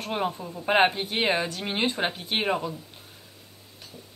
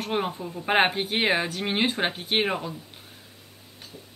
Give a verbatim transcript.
Faut, faut pas l'appliquer euh, dix minutes, faut l'appliquer genre